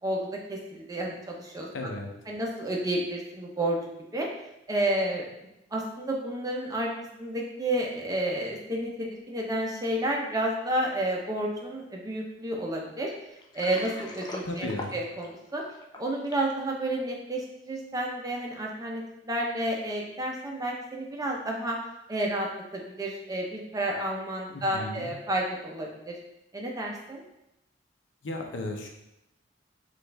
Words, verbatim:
oldu da kesildi, hani, çalışıyorsan, Evet. hani, nasıl ödeyebilirsin bu borcu gibi. Eee, aslında bunların arkasındaki, eee, seni tedirgin eden şeyler biraz da, eee, borcun, eee, büyüklüğü olabilir. Eee, nasıl ödeyeceğin, Tabii. eee, konusu. Onu biraz daha böyle netleştirirsen ve, hani, alternatiflerle, eee, gidersen belki seni biraz daha, eee, rahatlatabilir, eee, bir karar Hı almanda, hı. eee, fayda da olabilir. E, ne dersin? Ya, eee, ş